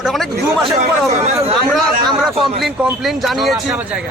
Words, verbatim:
অনেক দু মাসের উপর আমরা আমরা কমপ্লেন কমপ্লেন জানিয়েছি।